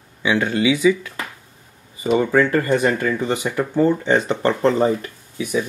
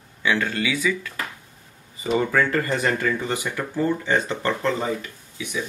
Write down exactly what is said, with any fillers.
and release it. So our printer has entered into the setup mode as the purple light is